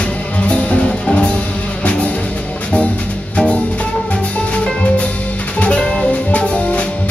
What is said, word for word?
(no speech)